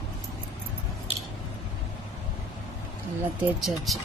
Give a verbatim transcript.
நல்லா தேய்ச்சாச்சு.